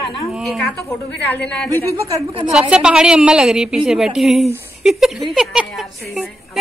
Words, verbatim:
ना एक आध तो फोटो भी डाल देना है। सबसे पहाड़ी अम्मा लग रही है पीछे बैठी हुई। यार सही में